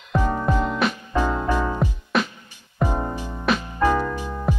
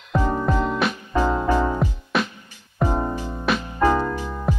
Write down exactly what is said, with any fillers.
(no speech)